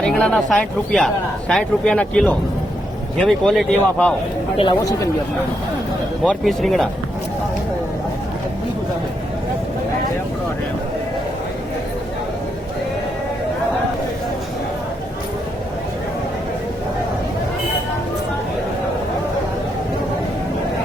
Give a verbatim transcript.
રીંગણાના સાઠ રૂપિયા સાઠ રૂપિયાના કિલો, જેવી ક્વોલિટી એવા ભાવ. પેલા ઓછી કરી દો ફોર પીસ રીંગણા.